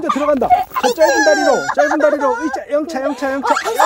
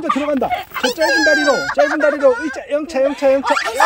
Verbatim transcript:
들어간다. 저 짧은 다리로 짧은 다리로 의자 영차 영차 영차